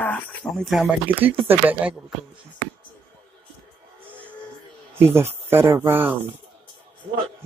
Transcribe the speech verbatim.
Only time I can get you can sit back. I ain't gonna be cool with you. He's a federal.